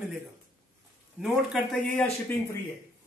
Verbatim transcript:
मिलेगा। नोट करते ये या शिपिंग फ्री है।